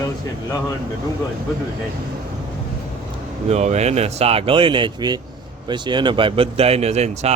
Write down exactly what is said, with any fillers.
લહણ ડુંગર બધું જાય. જો હવે એને શા ગળી નાખવી પછી એને ભાઈ બધા એને જઈને શા